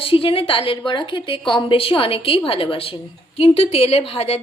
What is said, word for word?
সিজনে তালের বড়া খেতে কম বেশি অনেকেই ভালোবাসেন, কিন্তু তেলে ভাজা